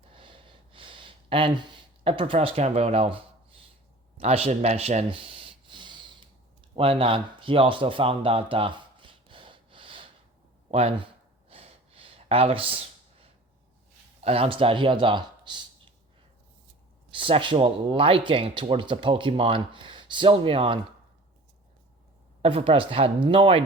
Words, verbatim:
And at Professor Kabuto, I should mention, when uh, he also found out uh, when Alex announced that he had a s- sexual liking towards the Pokemon Sylveon, Everpress had no idea